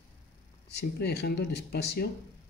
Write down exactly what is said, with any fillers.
siempre dejando el espacio